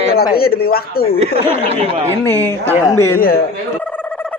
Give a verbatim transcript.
lagunya demi waktu. Ini Kangen Band.